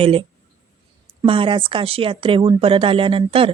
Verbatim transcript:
महाराज काशी यात्रेहून परत आल्यानंतर